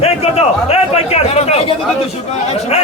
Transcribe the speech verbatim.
এই কত এই পাইকার কত